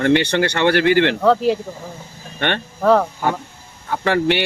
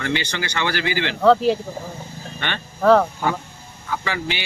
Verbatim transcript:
মানে মেয়ের সঙ্গে শাহবাজের বিয়ে দিবেন? হ্যাঁ বিয়ে দিব। হ্যাঁ হ্যাঁ আপনার মেয়ে